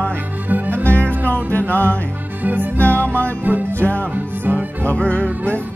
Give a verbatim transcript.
And there's no denying, 'cause now my pajamas are covered with